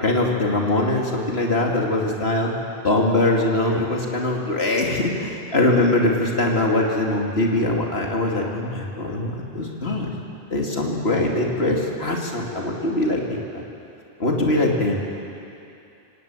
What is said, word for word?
kind of the Ramones, something like that. That was the style. Converse, you know, it was kind of great. I remember the first time I watched them on T V. I, wa- I, I was like, oh my god, what those guys? They sound great. They dress awesome. I want to be like them. I want to be like them.